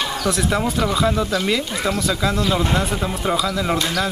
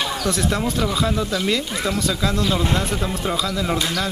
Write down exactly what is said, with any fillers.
Entonces estamos trabajando también, estamos sacando una ordenanza, estamos trabajando en la ordenanza